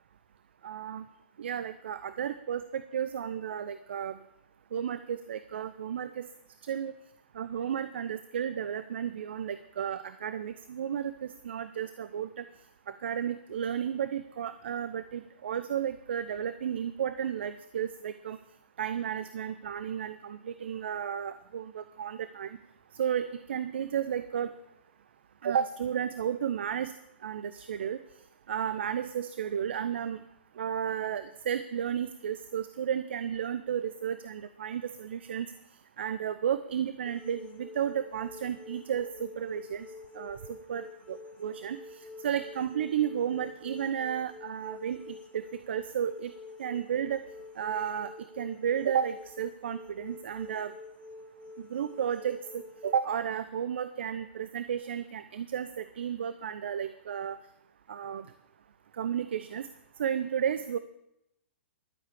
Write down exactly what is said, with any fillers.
uh, yeah, like uh, other perspectives on the like uh, homework is like uh, homework is still uh, homework and the skill development beyond like uh, academics. Homework is not just about uh, academic learning, but it co- uh, but it also like uh, developing important life skills like um, time management, planning, and completing uh, homework on the time. So it can teach us like uh, uh, students how to manage and the schedule, uh, manage the schedule and um, uh, self-learning skills. So student can learn to research and find the solutions and uh, work independently without a constant teacher supervision. Uh, supervision. So like completing homework even uh, uh, when it's difficult. So it can build. Uh, it can build uh, like self-confidence and uh, group projects or a homework and presentation can enhance the teamwork and uh, like uh, uh, communications. So in today's world